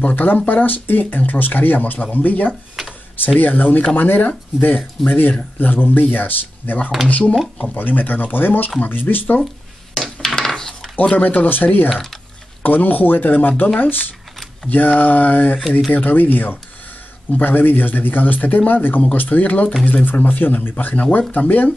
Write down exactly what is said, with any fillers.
portalámparas y enroscaríamos la bombilla. Sería la única manera de medir las bombillas de bajo consumo. Con polímetro no podemos, como habéis visto. Otro método sería con un juguete de McDonald's. Ya edité otro vídeo, un par de vídeos dedicados a este tema, de cómo construirlo. Tenéis la información en mi página web también.